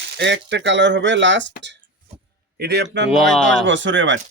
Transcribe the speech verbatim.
একটা কালার হবে লাস্ট। এটি আপনার নয় দশ বছরের বাচ্চা।